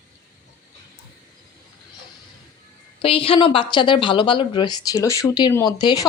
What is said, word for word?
তো এইখানেও বাচ্চাদের ভালো ভালো ড্রেস ছিল সুতির মধ্যে।